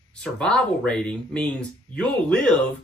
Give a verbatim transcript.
Survival rating means you'll live